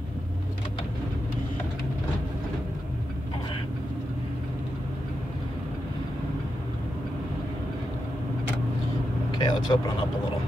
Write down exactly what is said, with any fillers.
Okay, let's open it up a little.